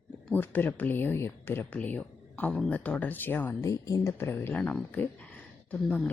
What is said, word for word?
முற்பிறப்புலேயோ எப்பிறப்புலேயோ அவங்க தொடர்ச்சியாக வந்து இந்த பிறவியில் நமக்கு துன்பங்கள்